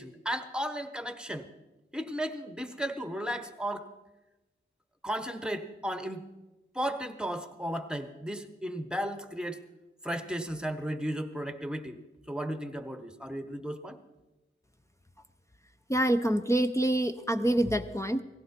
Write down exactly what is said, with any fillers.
and online connection. It making difficult to relax or concentrate on important tasks over time. This imbalance creates frustrations and reduces productivity. So what do you think about this? Are you agree with those points? Yeah, I'll completely agree with that point.